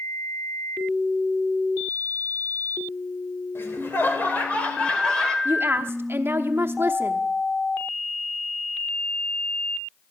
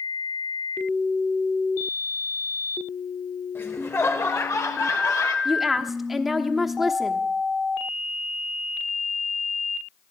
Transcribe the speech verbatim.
You asked, and now you must listen.